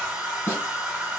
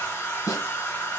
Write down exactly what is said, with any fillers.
(no speech)